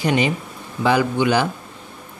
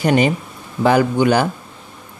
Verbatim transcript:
এখানে বাল্বগুলা